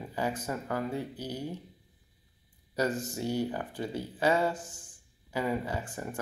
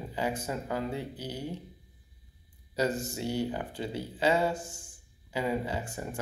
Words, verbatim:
accent on the E, a Z after the S, and an accent